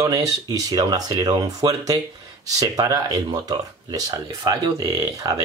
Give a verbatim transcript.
y si da un acelerón fuerte se para el motor, le sale fallo de A B S.